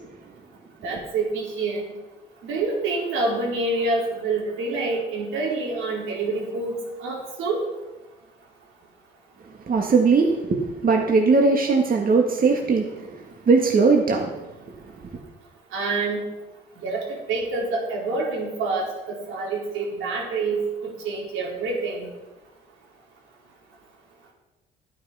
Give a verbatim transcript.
That's efficient. Do you think urban areas will rely entirely on delivery foods uh, soon? Possibly, but regulations and road safety will slow it down. And electric vehicles are evolving fast. The solid state batteries could change everything.